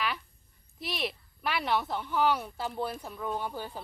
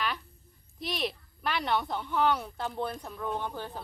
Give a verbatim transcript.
ที่บ้านหนองสองห้องตำบลสำโรงอำเภอสำ